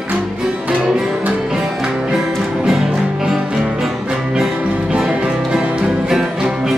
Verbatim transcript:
(no speech)